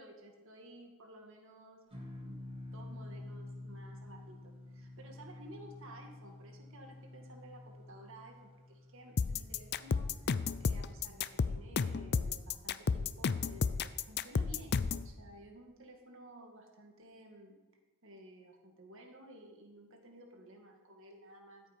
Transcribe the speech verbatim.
Ocho, estoy por lo menos mm, dos modelos más abajito. Pero, ¿sabes? A mí me gusta iPhone, por eso es que ahora estoy pensando en la computadora iPhone, porque es que mi teléfono, eh, a pesar de que tiene bastante tiempo, eh, funciona bien. O sea, es un teléfono bastante, mm, eh, bastante bueno y, y nunca he tenido problemas con él, nada más